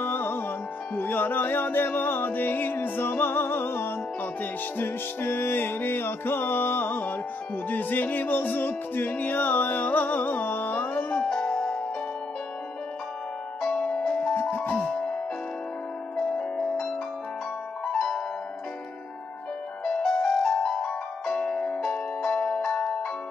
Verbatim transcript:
Bu yaraya deva değil zaman. Ateş düştü eli yakar. Bu düzeni bozuk dünya yalan.